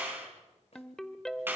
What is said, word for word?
(no speech)